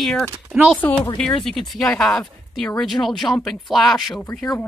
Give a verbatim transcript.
here. And also over here, as you can see, I have the original jumping flash over here.